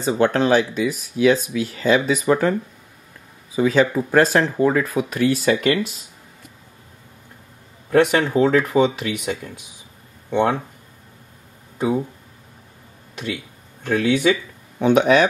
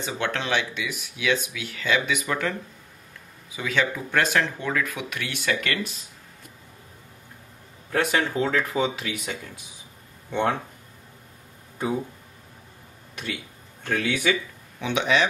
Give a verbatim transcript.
a button like this. Yes, we have this button, so we have to press and hold it for three seconds. Press and hold it for three seconds. One, two, three. Release it. On the app,